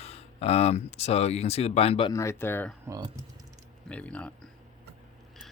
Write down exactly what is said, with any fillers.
Um, so you can see the bind button right there. Well, maybe not.